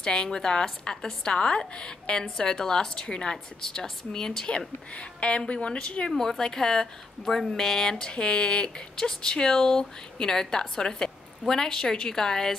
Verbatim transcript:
staying with us at the start, and so the last two nights it's just me and Tim, and we wanted to do more of like a romantic, just chill, you know, that sort of thing. When I showed you guys